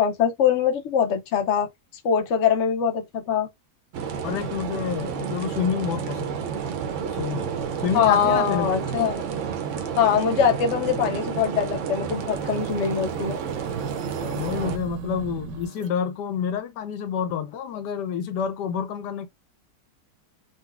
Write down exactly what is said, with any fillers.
था स्कूल में, मुझे तो बहुत अच्छा था, स्पोर्ट्स वगैरह में भी बहुत अच्छा था। और एक मुझे मुझे स्विमिंग बहुत पसंद है। स्विमिंग आती है ना तेरे हाँ को? अच्छा। हाँ मुझे आती है, तो मुझे पानी से बहुत डर लगता है, मुझे बहुत कम स्विमिंग आती है। नहीं, मुझे मतलब इसी डर को, मेरा भी पानी से बहुत डर था, मगर इसी डर को ओवरकम करने